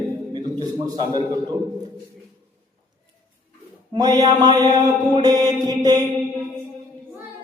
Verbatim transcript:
मी तुमच्यासमोर सादर करतो. मया माया पुढे थिटे